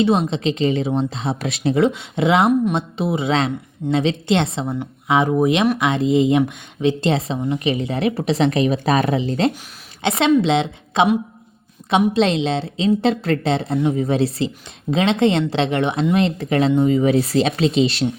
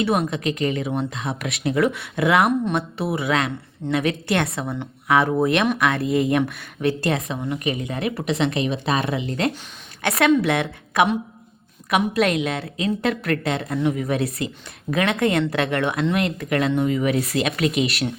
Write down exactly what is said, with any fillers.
ಐದು ಅಂಕಕ್ಕೆ ಕೇಳಿರುವಂತಹ ಪ್ರಶ್ನೆಗಳು ರಾಮ್ ಮತ್ತು ರ್ಯಾಮ್ ನ ವ್ಯತ್ಯಾಸವನ್ನು R O M R A M ವ್ಯತ್ಯಾಸವನ್ನು ಕೇಳಿದ್ದಾರೆ. ಪುಟ ಸಂಖ್ಯೆ ಐವತ್ತಾರರಲ್ಲಿದೆ. ಅಸೆಂಬ್ಲರ್, ಕಂ ಕಂಪ್ಲೈಲರ್, ಇಂಟರ್ಪ್ರಿಟರ್ ಅನ್ನು ವಿವರಿಸಿ. ಗಣಕಯಂತ್ರಗಳು, ಅನ್ವಯಿಕಗಳನ್ನು ವಿವರಿಸಿ. ಅಪ್ಲಿಕೇಶನ್